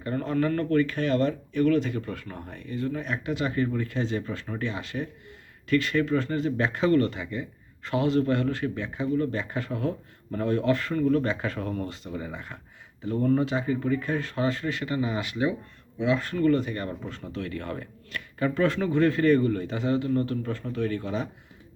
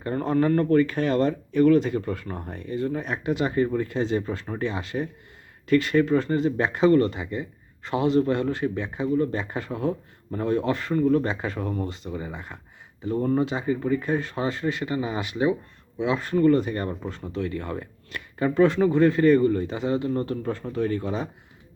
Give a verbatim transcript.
কারণ অন্যান্য পরীক্ষায় আবার এগুলো থেকে প্রশ্ন হয়। এই জন্য একটা চাকরির পরীক্ষায় যে প্রশ্নটি আসে ঠিক সেই প্রশ্নের যে ব্যাখ্যাগুলো থাকে সহজ উপায় হলো সেই ব্যাখ্যাগুলো ব্যাখ্যাসহ মানে ওই অপশনগুলো ব্যাখ্যাসহ মুখস্থ করে রাখা। তাহলে অন্য চাকরির পরীক্ষায় সরাসরি সেটা না আসলেও ওই অপশনগুলো থেকে আবার প্রশ্ন তৈরি হবে, কারণ প্রশ্ন ঘুরে ফিরে এগুলোই, তাছাড়া তো নতুন প্রশ্ন তৈরি করা